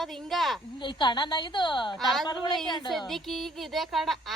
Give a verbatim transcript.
ಹಿಂಗ ಈ ಕಣ ಇದು ಸದ್ಯಕ್ಕೆ ಈಗ ಇದೆ ಕಣ.